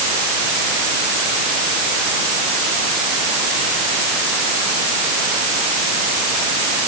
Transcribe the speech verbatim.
(no speech)